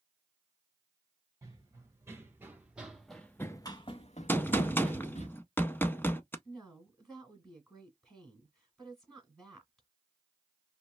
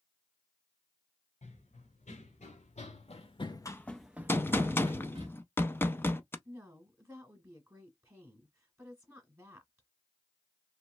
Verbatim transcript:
No, that would be a great pain, but it's not that.